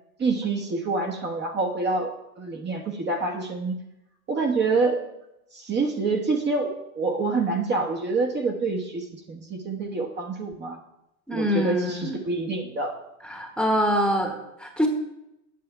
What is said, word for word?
必须洗漱完成，然后回到呃里面，不许再发出声音。我感觉其实这些我我很难讲，我觉得这个对学习成绩真的有帮助吗？我觉得其实是不一定的。呃，这